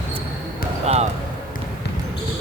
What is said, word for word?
Sağ ol.